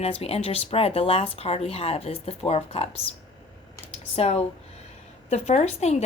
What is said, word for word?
And as we enter spread, the last card we have is the Four of Cups. So the first thing